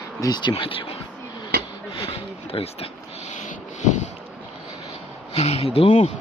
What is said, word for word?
двісті метрів. триста. Іду.